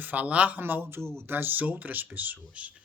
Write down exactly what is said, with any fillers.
falar mal do, das outras pessoas.